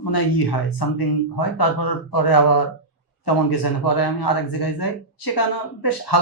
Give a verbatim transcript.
মানে ই হয় সামথিং হয়, তারপর পরে আবার তেমন কিছু না, পরে আমি আরেক জায়গায় যাই, সেখানে বেশ